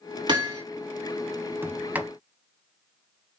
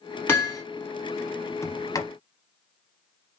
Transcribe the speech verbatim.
(no speech)